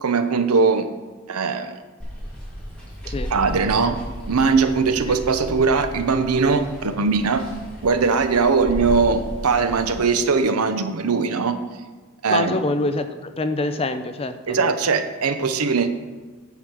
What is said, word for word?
come appunto eh, Sì. padre, no? Mangia appunto il cibo spazzatura, il bambino, o la bambina, guarderà e dirà, oh, il mio padre mangia questo, io mangio come lui, no? Mangia Eh, come lui, cioè prende l'esempio, certo. esatto, cioè è impossibile